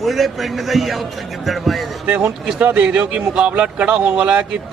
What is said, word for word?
ਉਹਦੇ ਪਿੰਡ ਦਾ ਹੀ ਆ ਉੱਥੇ ਗਿੱਦੜਬਾਏ ਦੇ। ਤੇ ਹੁਣ ਕਿਸ ਤਰ੍ਹਾਂ ਦੇਖਦੇ ਹੋ ਕਿ ਮੁਕਾਬਲਾ ਕੜਾ ਹੋਣ ਵਾਲਾ ਹੈ ਕਿ